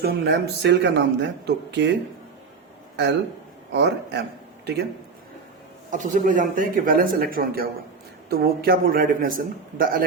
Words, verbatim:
तो हम नाम सेल का नाम दें तो के एल और एम, ठीक है। अब सबसे पहले जानते हैं कि वैलेंस इलेक्ट्रॉन क्या होगा। तो वो क्या बोल रहा है डेफिनेशन, द